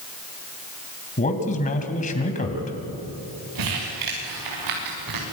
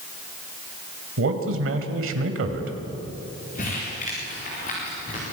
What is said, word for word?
What does Mantlish make of it?